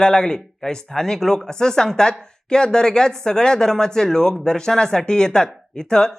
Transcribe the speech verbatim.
लागले। काही स्थानिक लोक असं सांगतात की या दर्ग्यात सगळ्या धर्माचे लोक दर्शनासाठी येतात। इथं